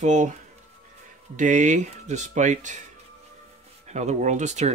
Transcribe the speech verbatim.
full day despite how the world is turning.